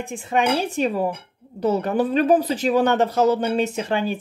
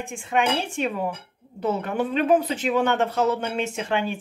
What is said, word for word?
Хранить его долго, но в любом случае его надо в холодном месте хранить.